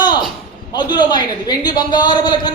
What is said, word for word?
మధురమైనది వెండి బంగారముల